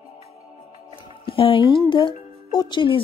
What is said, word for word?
E ainda utiliza